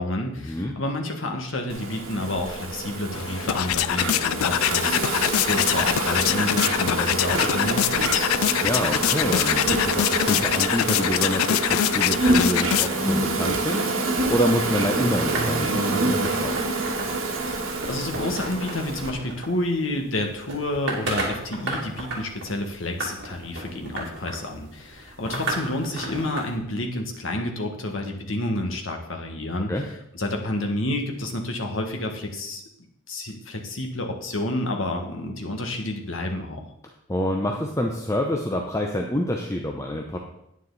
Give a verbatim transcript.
Aber manche Veranstalter, die bieten aber auch flexible Tarife an, bei denen du einfach, ähm, kurze auch Pausen buchen oder ähnliches. Ja, okay. Das das klingt nach Anbieter, die besonders für flexibel Studium auch schon bekannt sind. Oder muss man da immer entscheiden? Wie ist das aus? Also so große Anbieter wie zum Beispiel TUI, der Tour oder F T I, die bieten spezielle Flex-Tarife gegen Aufpreis an. Aber trotzdem lohnt sich immer ein Blick ins Kleingedruckte, weil die Bedingungen stark variieren. Okay. Und seit der Pandemie gibt es natürlich auch häufiger flex flexible Optionen, aber die Unterschiede, die bleiben auch. Und macht es beim Service oder Preis einen Unterschied, ob man eine